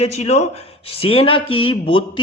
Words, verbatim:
ছিল সে নাকি বত্রিশ